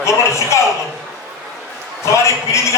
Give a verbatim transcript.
स्वीकार होतो. सर्वांनी पिढी